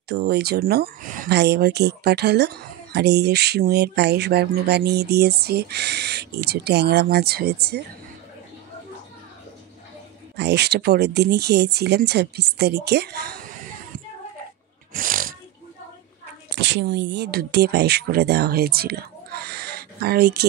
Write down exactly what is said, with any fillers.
তো ওই জন্য ভাই আবার কেক পাঠালো। আর এই যে শিমুয়ের পায়েস বাবনি বানিয়ে দিয়েছে, এই যে ট্যাংরা মাছ হয়েছে। পায়েসটা পরের দিনই খেয়েছিলাম ছাব্বিশ তারিখে। শিমুই দিয়ে দুধ দিয়ে পায়েস করে দেওয়া হয়েছিল। আর ওই